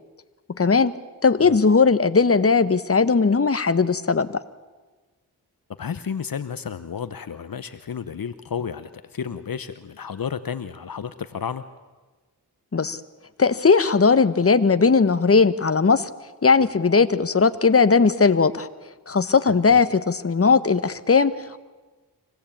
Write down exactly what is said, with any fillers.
وكمان توقيت ظهور الأدلة ده بيساعدهم إن هم يحددوا السبب بقى. طب هل في مثال مثلا واضح العلماء شايفينه دليل قوي على تأثير مباشر من حضارة تانية على حضارة الفراعنة؟ بص، تأثير حضارة بلاد ما بين النهرين على مصر يعني في بداية الأسرات كده ده مثال واضح، خاصة بقى في تصميمات الأختام